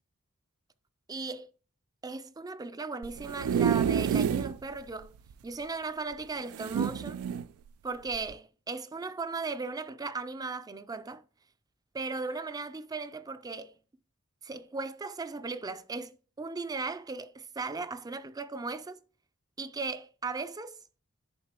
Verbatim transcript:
Y es una película buenísima, la de La isla de los perros. Yo, yo soy una gran fanática del stop motion porque es una forma de ver una película animada, a fin de cuentas, pero de una manera diferente porque se cuesta hacer esas películas. Es un dineral que sale a hacer una película como esas y que a veces